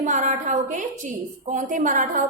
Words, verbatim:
मराठाओं के चीफ कौन थे? मराठाओं